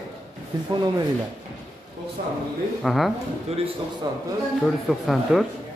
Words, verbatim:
Telefon nomeringiz? to'qson bir, aha, to'rt yuz to'qson to'rt, to'rt yuz to'qson to'rt,